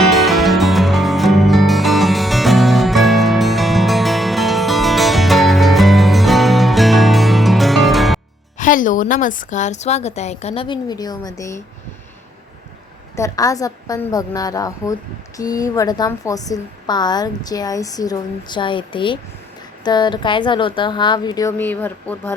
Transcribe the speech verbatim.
Hello नमस्कार, स्वागत आहे एका नवीन व्हिडिओमध्ये. तर आज आपण बघणार आहोत की वडगाम फॉसिल पार्क जे आहे सिरोंचा येथे. तर काय झालं होतं, हा व्हिडिओ मी भरपूर भर